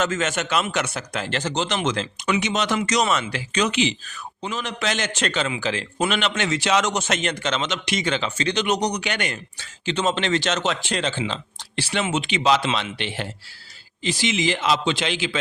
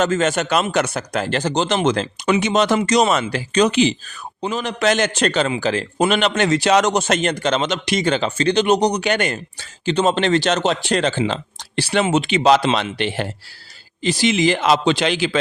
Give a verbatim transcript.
भी वैसा काम कर सकता है। जैसे गौतम बुद्ध हैं, उनकी बात हम क्यों मानते हैं? क्योंकि उन्होंने पहले अच्छे कर्म करे, उन्होंने अपने विचारों को संयत करा, मतलब ठीक रखा। फिर तो लोगों को कह रहे हैं कि तुम अपने विचार को अच्छे रखना, इसलिए हम बुद्ध की बात मानते हैं। इसीलिए आपको चाहिए कि